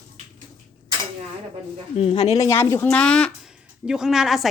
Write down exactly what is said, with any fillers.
ระยะแบบนี้ก็อืมอันนี้ระยะมันอยู่ข้างหน้าอยู่ข้างหน้าแล้วอาศัย